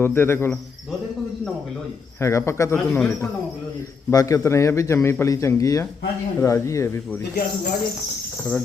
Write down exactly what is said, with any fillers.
ਦੁੱਧ ਇਹਦੇ ਕੋਲ ਦੁੱਧ ਇਹਦੇ ਕੋਲ ਵਿੱਚ ਨੌ ਕਿਲੋ ਜੀ ਹੈਗਾ ਪੱਕਾ ਦੁੱਧ ਨੌ ਲੀਟਰ ਨੌ ਕਿਲੋ ਜੀ ਬਾਕੀ ਉਤਨੇ ਇਹ ਵੀ ਜੰਮੀ ਪਲੀ ਚੰਗੀ ਆ ਹਾਂਜੀ ਹਾਂਜੀ ਰਾਜੀ ਹੈ ਵੀ ਪੂਰੀ ਦੂਜਾ ਸੂਆ ਜੀ